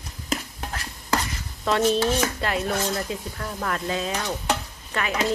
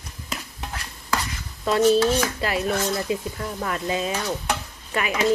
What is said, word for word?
ตอนนี้ไก่โลละเจ็ดสิบห้าบาทแล้วไก่อันนี้